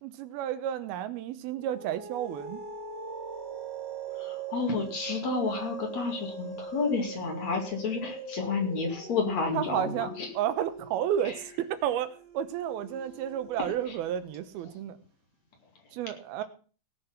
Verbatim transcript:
你知不知道一个男明星叫翟潇闻？哦，我知道，我还有个大学同学特别喜欢他，而且就是喜欢泥塑他，你他好像，知道吗？呃，好恶心啊！我我真的我真的接受不了任何的泥塑，真的，这呃